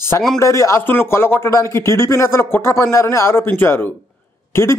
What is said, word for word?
సంగం dairy ఆస్తులను కొల్లగొట్టడానికి TDP నేతలు కుట్ర పన్నారని ఆరోపించారు. టీడీపీ